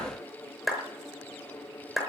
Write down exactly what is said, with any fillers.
(no speech)